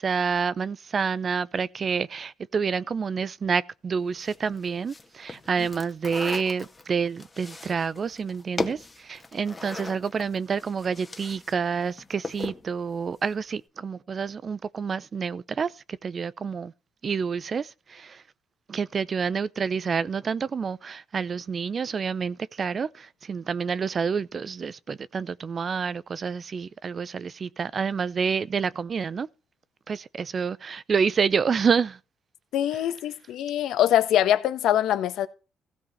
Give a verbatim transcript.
manzana, para que eh, tuvieran como un snack dulce también, además de, del, del trago, ¿sí me entiendes? Entonces algo para ambientar como galletitas, quesito, algo así, como cosas un poco más neutras que te ayuda como y dulces que te ayuda a neutralizar, no tanto como a los niños, obviamente, claro, sino también a los adultos, después de tanto tomar o cosas así, algo de salecita, además de, de la comida, ¿no? Pues eso lo hice yo. Sí, sí, sí. O sea, sí había pensado en la mesa